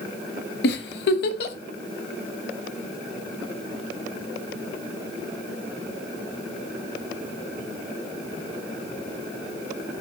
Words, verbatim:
(no speech)